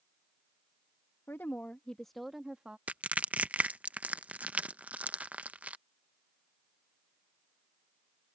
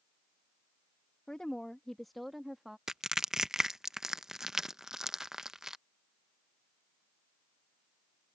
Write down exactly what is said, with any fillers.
Furthermore, he bestowed on her father